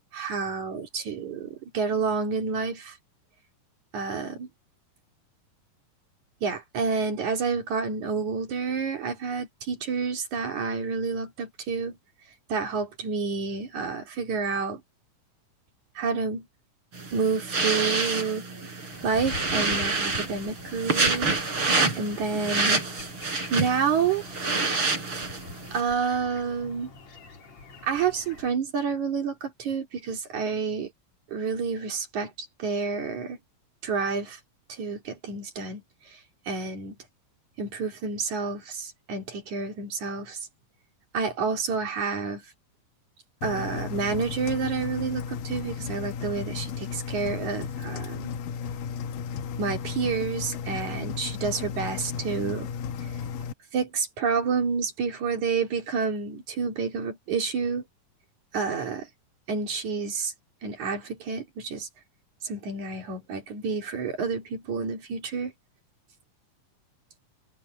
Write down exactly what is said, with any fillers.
how to get along in life. Um, yeah, and as I've gotten older, I've had teachers that I really looked up to that helped me uh, figure out how to move through life and my academic career. And then now, um, I have some friends that I really look up to because I really respect their drive to get things done and improve themselves and take care of themselves. I also have a manager that I really look up to because I like the way that she takes care of uh, my peers, and she does her best to fix problems before they become too big of an issue. Uh, and she's an advocate, which is something I hope I could be for other people in the future.